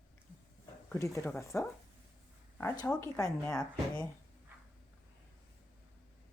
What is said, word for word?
글이 들어갔어? 아, 저기가 있네, 앞에.